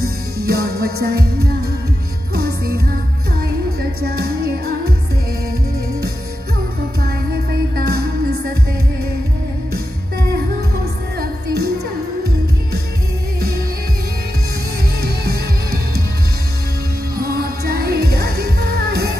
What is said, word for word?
ย้อนว่าใจงามพอสิหักใครก็ใจอาเสเขาก็ไปไปตามสเตแต่เขาเสือกจริงจังหอบใจเยอะที่มาเห็น